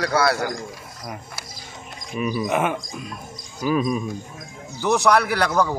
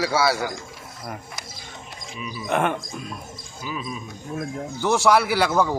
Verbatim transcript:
लिखा है सर। दो साल के लगभग